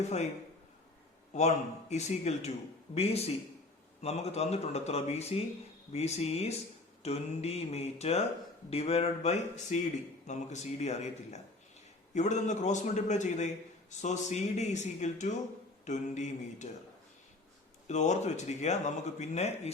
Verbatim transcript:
five one is equal to B C. നമുക്ക് തന്നിട്ടുണ്ട് എത്ര B C? B C is twenty meter divided by C D. നമുക്ക് C D അറിയത്തില്ല. ഇവിടെ നിന്ന് ക്രോസ് മൾട്ടിപ്ലൈ ചെയ്തേ. So C D is equal to twenty meter. ഇത് ഓർത്ത് വെച്ചിരിക്കുക. നമുക്ക് പിന്നെ ഈ